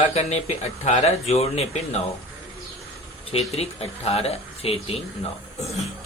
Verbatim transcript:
करने पे अठारह, जोड़ने पे नौ, छः त्रिक अठारह, छः तीन नौ।